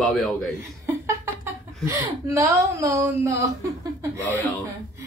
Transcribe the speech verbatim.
Babel guys. No, no, no. Babel.